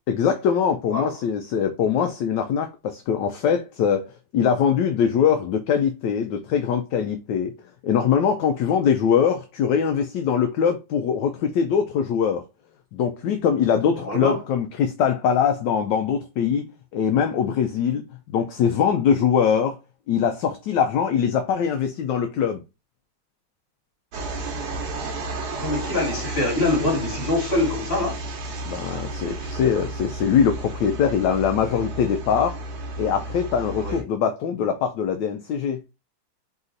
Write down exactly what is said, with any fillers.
Exactement, pour moi, Waouh! c'est, c'est- pour moi, c'est une arnaque parce qu'en fait, euh, il a vendu des joueurs de qualité, de très grande qualité. Et normalement, quand tu vends des joueurs, tu réinvestis dans le club pour recruter d'autres joueurs. Donc lui, comme il a d'autres clubs Voilà. comme Crystal Palace dans dans d'autres pays et même au Brésil, donc ses ventes de joueurs, il a sorti l'argent, il les a pas réinvestis dans le club. Mais qui l'a laissé faire? Il a le droit de décision seul comme ça, là? Ben, c'est, tu sais, euh, c'est c'est lui le propriétaire, il a la majorité des parts. Et après, tu as un retour Oui. de bâton de la part de la D N C G.